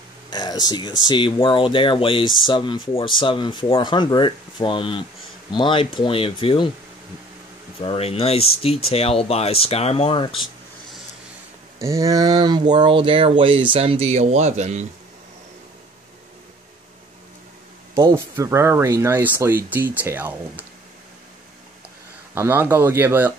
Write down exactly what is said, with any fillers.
As you can see, World Airways seven forty-seven four hundred from my point of view. Very nice detail by Skymarks. And World Airways M D eleven. Both very nicely detailed. I'm not going to give it